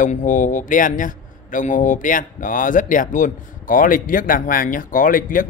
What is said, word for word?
Đồng hồ hộp đen nhá, đồng hồ hộp đen đó rất đẹp luôn, có lịch liếc đàng hoàng nhá, có lịch liếc